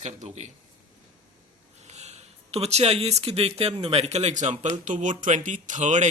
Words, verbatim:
कर दोगे। तो बच्चे आइए इसकी देखते हैं अब न्यूमेरिकल एग्जांपल। तो वो ट्वेंटी थर्ड